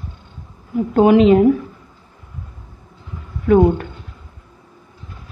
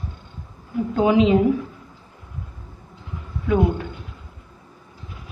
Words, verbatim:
Newtonian fluid.